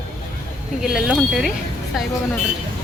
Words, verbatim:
ಹಿಂಗೆಲ್ಲೆಲ್ಲ ಹೊಂಟೇವ್ರಿ ಸಾಯಿಬಾಬಾ ನೋಡ್ರಿ.